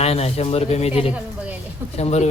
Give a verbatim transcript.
नाही नाही शंभर रुपये मी दिले शंभर रुपये